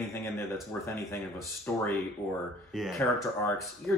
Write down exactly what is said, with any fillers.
anything in there that's worth anything of a story or yeah. character arcs. You're